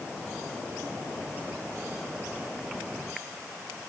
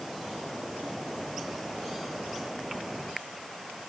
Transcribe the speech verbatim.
(no speech)